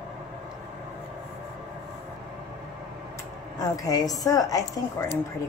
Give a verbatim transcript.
Okay, so I think we're in pretty